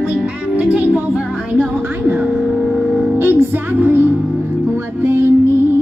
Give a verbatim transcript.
We have to take over, I know, I know exactly what they need.